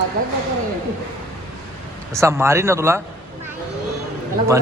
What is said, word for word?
असा मारी ना तुला.